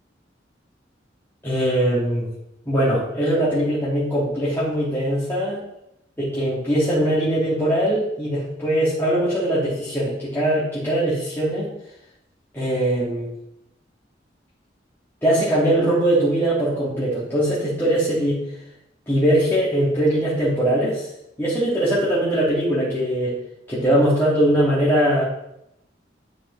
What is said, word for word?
Em, bueno, es una película también compleja, muy densa, de que empieza en una línea temporal y después habla mucho de las decisiones, que cada, que cada decisión em, te hace cambiar el rumbo de tu vida por completo. Entonces esta historia se di- diverge en tres líneas temporales y eso es lo interesante también de la película, que, que te va mostrando de una manera